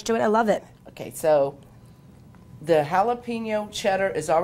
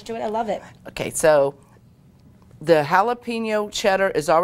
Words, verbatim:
to it. I love it. Okay, so the jalapeno cheddar is already